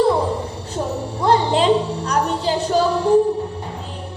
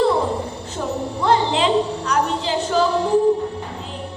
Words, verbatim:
শম্ভু বললেন, আমি যে শম্ভু